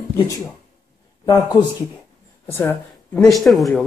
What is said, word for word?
geçiyor. Narkoz gibi. Mesela güneşte vuruyorlar.